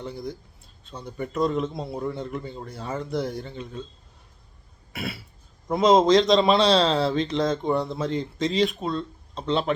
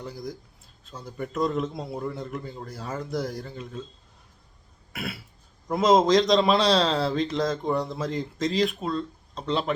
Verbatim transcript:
கலங்குது. ஸோ அந்த பெற்றோர்களுக்கும் அவங்க உறவினர்களும் எங்களுடைய ஆழ்ந்த இரங்கல்கள். ரொம்ப உயர்தரமான வீட்டில் அந்த மாதிரி பெரிய ஸ்கூல் அப்படிலாம் படி